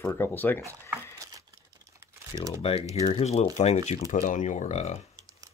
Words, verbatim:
for a couple seconds. Get a little baggie here. Here's a little thing that you can put on your uh,